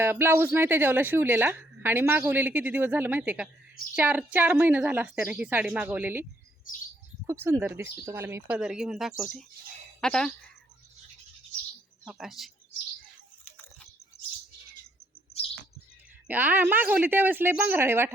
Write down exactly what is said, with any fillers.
Blouse नाही त्याच्यावरला शिवलेला आणि मागवलेली किती दिवस झालं माहिती आहे का, चार चार महिने झाला असते ना ही साडी मागवलेली. खूप सुंदर दिसते. तुम्हाला मी पदर घेऊन दाखवते आता. मागवली त्यावेळेस लय बंगराळे वाटत